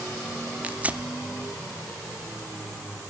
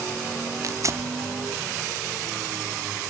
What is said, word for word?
(no speech)